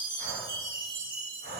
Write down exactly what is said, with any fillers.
(no speech)